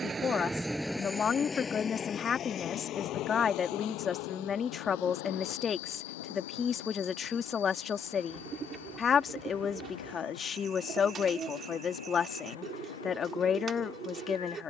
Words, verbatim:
before us, and the longing for goodness and happiness is the guide that leads us through many troubles and mistakes to the peace which is a true celestial city. Perhaps it was because she was so grateful for this blessing that a greater was given her.